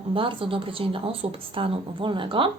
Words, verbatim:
bardzo dobry dzień dla osób stanu wolnego.